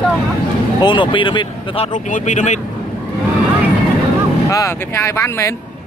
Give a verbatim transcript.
ô nộp pyramid tôi thoát rútជាមួយpyramid à cái hai van men